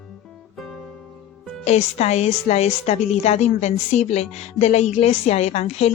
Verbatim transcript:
Esta es la estabilidad invencible de la Iglesia evangélica